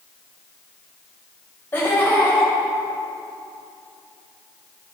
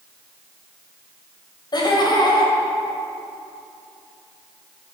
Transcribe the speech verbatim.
(no speech)